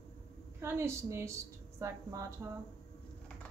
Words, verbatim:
Kann ich nicht, sagt Martha.